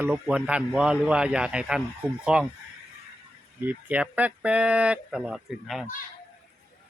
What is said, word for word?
รบกวนท่านบ่หรือว่าอยากให้ท่านคุ้มครองบีบแกะแป๊กๆตลอดเส้นทาง